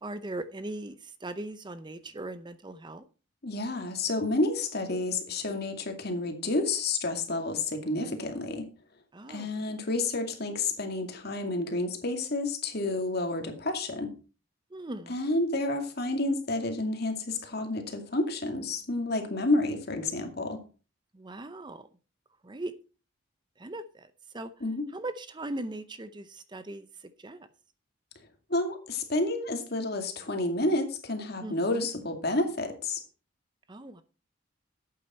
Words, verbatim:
Are there any studies on nature and mental health? Yeah, so many studies show nature can reduce stress levels significantly. Oh, And research links spending time in green spaces to lower depression. hmm. And there are findings that it enhances cognitive functions, like memory, for example. Wow, great benefits. So, how Mhm. much time in nature do studies suggest? Well, spending as little as twenty minutes can have Hmm. noticeable benefits. Oh,